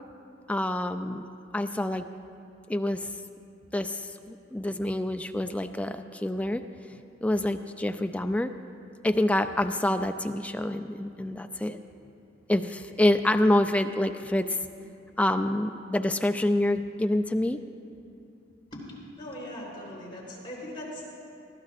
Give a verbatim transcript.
um, I saw like it was this this man which was like a killer. It was like Jeffrey Dahmer. I think I, I saw that T V show and, and, and that's it. If it, I don't know if it like fits um, the description you're giving to me. No, yeah, totally. That's. I think that's